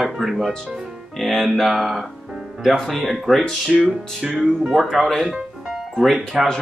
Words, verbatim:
pretty much, and uh, definitely a great shoe to work out in. Great casual